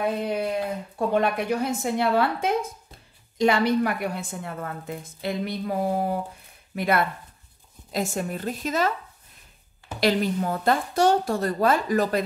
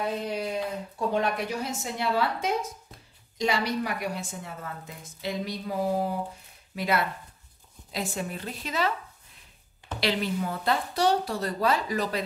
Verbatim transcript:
eh, como la que yo os he enseñado antes, la misma que os he enseñado antes. El mismo, mirad, es semirrígida, el mismo tacto, todo igual. Lo pedí